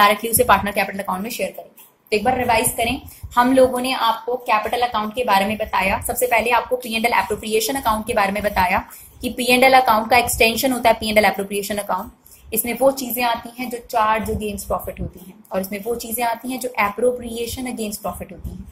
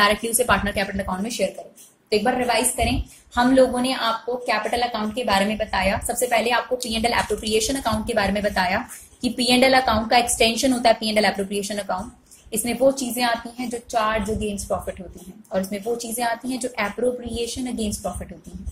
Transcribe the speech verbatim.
Directly उसे partner capital account में share करें। तो एक बार रिवाइज करें, हम लोगों ने आपको कैपिटल अकाउंट के बारे में बताया। सबसे पहले आपको P and L appropriation account के बारे में बताया कि पी एंड एल अकाउंट का एक्सटेंशन होता है P and L appropriation account. इसमें वो चीजें आती हैं जो चार्ज अगेंस्ट प्रॉफिट होती हैं और इसमें वो चीजें आती हैं जो एप्रोप्रिएशन अगेंस्ट प्रॉफिट होती हैं।